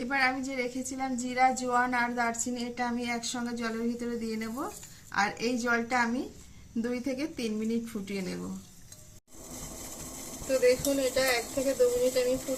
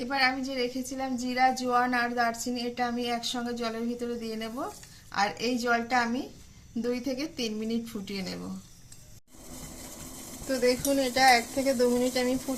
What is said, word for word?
এবার আমি যে রেখেছিলাম জিরা, জোয়ান আর দারচিনি, এটা আমি একসঙ্গে জলের ভিতরে দিয়ে নেব। আর এই জলটা আমি দুই থেকে তিন মিনিট ফুটিয়ে নেব। তো দেখুন, এটা এক থেকে দু মিনিট আমি